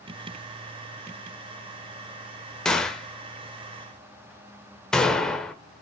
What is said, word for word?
(no speech)